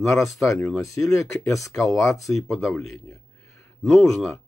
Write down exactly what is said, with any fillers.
нарастанию насилия, к эскалации подавления. Нужно